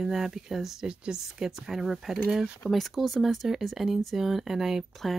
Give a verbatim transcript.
that because it just gets kind of repetitive. But my school semester is ending soon and I plan